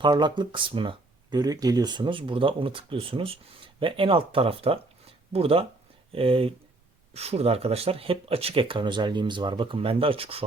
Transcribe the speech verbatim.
parlaklık kısmına geliyorsunuz. Burada onu tıklıyorsunuz ve en alt tarafta burada e, şurada arkadaşlar hep açık ekran özelliğimiz var. Bakın bende açık şu an.